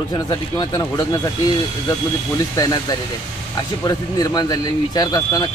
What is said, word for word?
संरक्षणासाठी किंवा त्यांना हुडकण्यासाठी जतमध्ये पोलीस तैनात झालेले आहेत, अशी परिस्थिती निर्माण झालेली. विचारत असताना